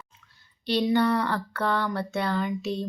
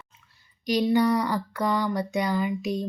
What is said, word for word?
ಇನ್ನು ಅಕ್ಕ ಮತ್ತು ಆಂಟಿ